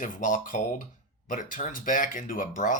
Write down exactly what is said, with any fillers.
while cold, but it turns back into a broth